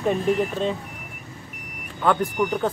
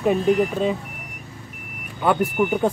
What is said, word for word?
Indicator है। आप scooter का